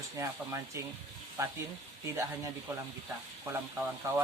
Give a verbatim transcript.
Khususnya pemancing patin tidak hanya di kolam kita, kolam kawan-kawan